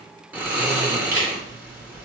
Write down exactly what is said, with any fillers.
(no speech)